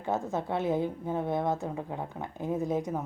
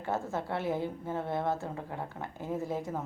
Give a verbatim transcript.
കാത്ത തക്കാളിയായി ഇങ്ങനെ വേവാത്ത കൊണ്ട് കിടക്കണം. ഇനി ഇതിലേക്ക്